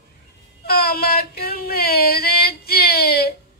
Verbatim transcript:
আমাকে মেরেছে।